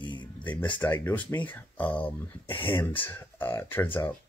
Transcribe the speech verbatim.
they misdiagnosed me, um, and uh, turns out